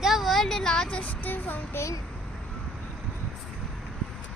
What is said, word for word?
The world's largest fountain.